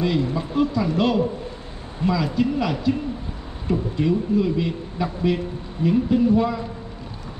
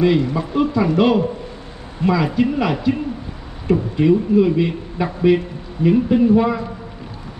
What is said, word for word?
Vì Mật ước Thành Đô mà chính là chín chục triệu người Việt, đặc biệt những tinh hoa